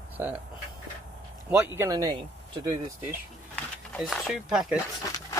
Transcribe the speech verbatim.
So what you're going to need to do this dish is two packets